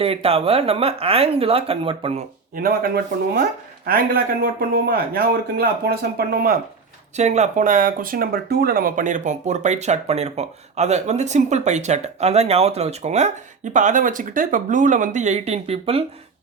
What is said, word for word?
டேட்டாவை நம்ம ஆங்கிளாக கன்வெர்ட் பண்ணுவோம். என்னவா கன்வெர்ட் பண்ணுவோமா? ஆங்கிளாக கன்வெர்ட் பண்ணுவோமா? ஞாபகம் இருக்குங்களா? போன சம் பண்ணுவோமா? சரிங்களா? போன கொஸ்டின் நம்பர் டூவில் நம்ம பண்ணியிருப்போம், ஒரு பை சார்ட் பண்ணியிருப்போம். அதை வந்து சிம்பிள் பை சார்ட், அதான் ஞாபகத்தில் வச்சுக்கோங்க. இப்போ அதை வச்சுக்கிட்டு இப்போ ப்ளூவில் வந்து எயிட்டீன் பீப்புள்,